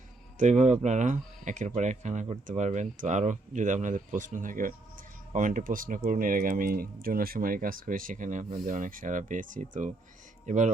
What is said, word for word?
তো এইভাবে আপনারা একের পর এক রান্না করতে পারবেন। তো আরও যদি আপনাদের প্রশ্ন থাকে কমেন্টে প্রশ্ন করুন। এর আগে আমি যৌনসুমারি কাজ করি, সেখানে আপনাদের অনেক সাড়া পেয়েছি। তো এবার